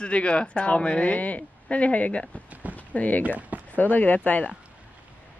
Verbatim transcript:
是这个草莓。草莓这里还有一个，这里有一个，手都给它摘了。